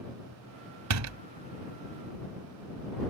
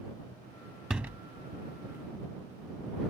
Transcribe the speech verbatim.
(no speech)